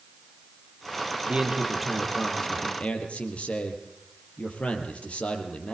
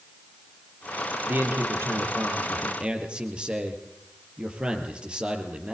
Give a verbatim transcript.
The innkeeper turned upon us with an air that seemed to say, "Your friend is decidedly mad."